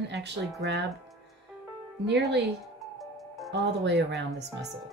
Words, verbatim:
actually grab nearly all the way around this muscle.